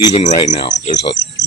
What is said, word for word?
even right now, there's a